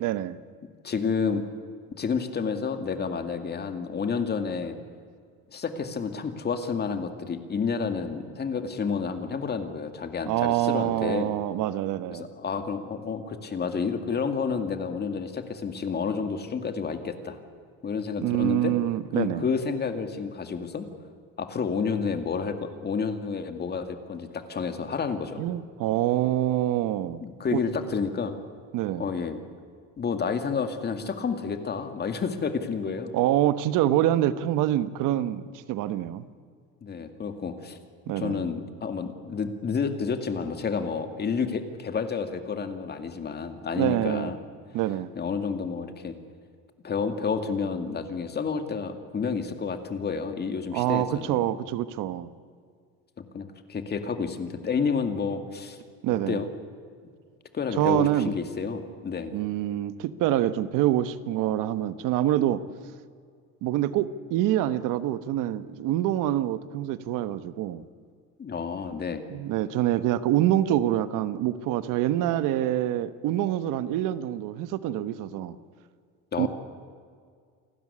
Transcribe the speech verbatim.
네네. 지금, 지금 시점에서 내가 만약에 한 오 년 전에 시작했으면 참 좋았을 만한 것들이 있냐라는 생각, 질문을 한번 해보라는 거예요. 자기한, 자기 스스로한테. 아, 맞아, 네네. 그래서, 아, 그럼, 어, 어, 그렇지, 맞아. 이런, 이런 거는 내가 오 년 전에 시작했으면 지금 어느 정도 수준까지 와 있겠다. 뭐 이런 생각 들었는데, 음, 그럼 네네. 그 생각을 지금 가지고서 앞으로 오 년 후에 뭘 할 거, 오 년 후에 뭐가 될 건지 딱 정해서 하라는 거죠. 어, 그 어, 얘기를 딱 들으니까, 네. 어, 예. 뭐, 나이 상관없이 그냥 시작하면 되겠다. 막 이런 생각이 드는 거예요. 어, 진짜 머리 한 대 탁 맞은 그런 진짜 말이네요. 네, 그렇고 네네. 저는 아, 뭐 늦, 늦, 늦었지만 뭐 제가 뭐 인류 개, 개발자가 될 거라는 건 아니지만 네. 아니니까 네네. 그냥 어느 정도 뭐 이렇게 배워 배워두면 나중에 써먹을 때가 분명히 있을 것 같은 거예요. 이 요즘 아, 시대에서. 그쵸, 그쵸, 그쵸. 그래서 그냥 그렇게 계획하고 있습니다. A님은 뭐 네네. 어때요? 특별하게 배우고 싶으신 게 저는, 있어요? 네, 음, 특별하게 좀 배우고 싶은 거라 하면, 저는 아무래도, 뭐 근데 꼭 이 일 아니더라도 저는 운동하는 것도 평소에 좋아해가지고, 어, 네, 네, 저는 그 약간 운동 쪽으로 약간 목표가 제가 옛날에 운동선수를 한 일 년 정도 했었던 적이 있어서, 좀 어,